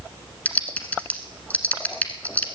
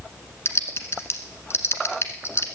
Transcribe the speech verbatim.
(no speech)